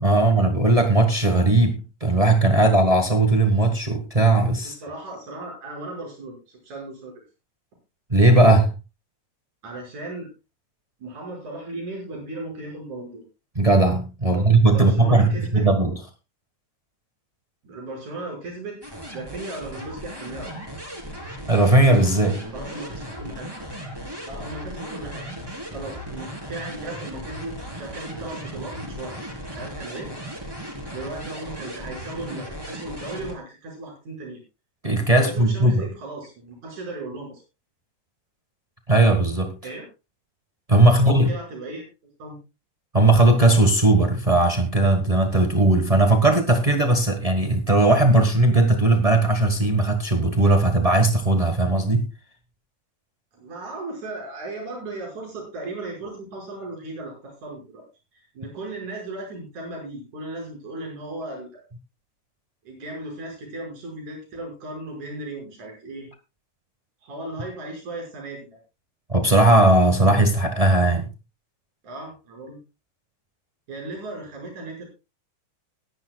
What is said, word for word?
اه، ما انا بقول لك ماتش غريب، الواحد كان قاعد على اعصابه طول الماتش وبتاع بس. الصراحه الصراحه انا وانا برشلوني بس مش عارف برشلونه تكسب. ليه بقى؟ علشان محمد صلاح ليه نسبه كبيره ممكن ياخد بالون دور. جدع لو والله، كنت برشلونه بفكر في كده كسبت برضه. برشلونه لو كسبت رافينيا او ليفاندوسكي هيحملوها اكتر. رافينيا بالذات. صلاح ما كسبش في كل حاجه. اه ما كسبش في كل حاجه. خلاص كان جاب هم كسبوا مش عارف كان ليه ثمان بطولات مش واحد مش عارف كان ايه. دلوقتي هم هيكسبوا ال- كسبوا الدوري وهيكسبوا حاجتين تانيين. لو الكاس كسبوا الشامبيونز ليج والسوبر. خلاص محدش يقدر يقول لهم اصلا. ايوه بالظبط. ايه. هم فدي خدوا كده هتبقى ايه اصلا. هم خدوا الكاس والسوبر، فعشان كده زي ما انت بتقول، فانا فكرت التفكير ده. بس يعني انت لو واحد برشلوني بجد هتقول بقالك 10 سنين ما خدتش البطوله، فهتبقى عايز تاخدها، فاهم قصدي؟ ما اه بس هي برضه هي فرصه تقريبا هي فرصه محمد صلاح الوحيده اللي هتحصل له دلوقتي. ان كل الناس دلوقتي مهتمه بيه كل الناس بتقول ان هو الجامد وفي ناس كتيره بتشوف فيديوهات كتيره بتقارنه بهنري ومش عارف ايه. هو الهايب عليه شويه السنه دي يعني. وبصراحه صلاح يستحقها يعني. اه انا بقول لك. هي الليفر رخامتها ان انت